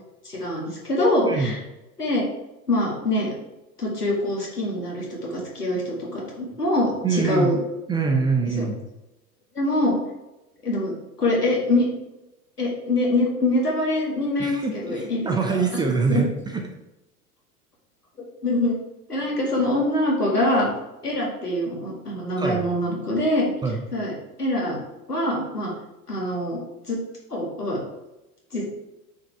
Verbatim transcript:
違うんですけど、うん。で、まあ、ね、途中こう好きになる人とか付き合う人とかともうん違うん。うんうんですよ。うん。でも、え、でも、これ、え、みえ、ねねネタバレになりますけど、いいであ、すか？まあいいっすよ、全然。うんうん。で、なんかその女の子が、エラっていうおあの名はい。前の女の子で、はい。でエラは、まあ、あの、ずっと、じ